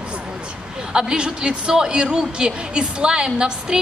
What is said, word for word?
оближут лицо и руки, и слаем навстречу.